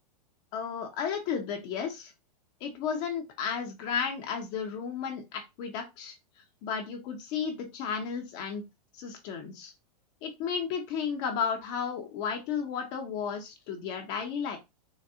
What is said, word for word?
Uh, a little bit, yes. It wasn't as grand as the Roman aqueducts, but you could see the channels and cisterns. It made me think about how vital water was to their daily life.